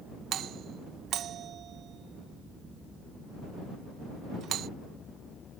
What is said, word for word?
(no speech)